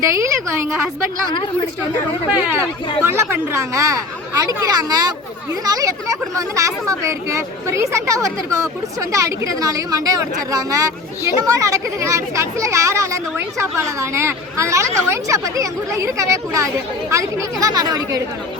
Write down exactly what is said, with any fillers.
Daily எங்க ஹஸ்பண்ட்லாம் வந்துட்டு குடிச்சிட்டு வந்து ரொம்ப தொல்லை பண்றாங்க, அடிக்கிறாங்க. இதனால எத்தனையோ குடும்பம் வந்து நாசமா போயிருக்கு. இப்போ ரீசெண்டா ஒருத்தருக்கு குடிச்சிட்டு வந்து அடிக்கிறதுனாலயும் மண்டையை உடைச்சிடுறாங்க. என்னமோ நடக்குது. கடைசியில யாரால அந்த ஒயின் ஷாப்பால தானே. அதனால இந்த ஒயின் ஷாப் பத்தி எங்க ஊர்ல இருக்கவே கூடாது. அதுக்கு நீங்க தான் நடவடிக்கை எடுக்கணும்.